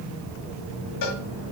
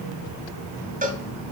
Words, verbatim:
(no speech)